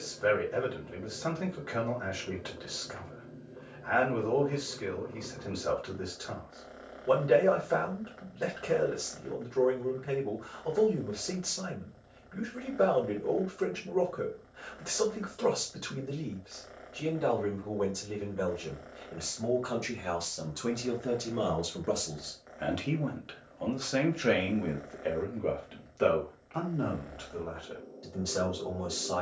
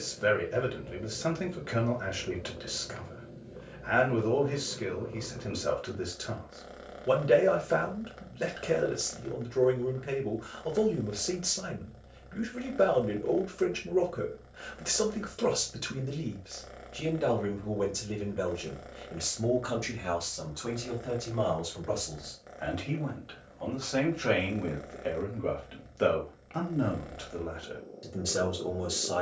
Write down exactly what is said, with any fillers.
This very evidently was something for Colonel Ashley to discover, and with all his skill he set himself to this task. One day I found, left carelessly on the drawing-room table, a volume of Saint Simon, beautifully bound in old French morocco, with something thrust between the leaves. Jim Dalrymple went to live in Belgium, in a small country house some twenty or thirty miles from Brussels. And he went on the same train with Aaron Grafton, though unknown to the latter. Themselves almost silent.